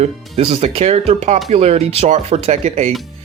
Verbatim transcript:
This is the character popularity chart for Tekken eight.